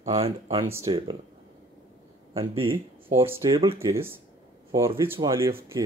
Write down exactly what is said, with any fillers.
and unstable. And B, for stable case, for which value of k